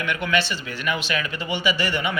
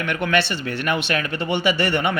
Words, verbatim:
मेरे को मैसेज भेजना है उस एंड पे, तो बोलता है दे दो ना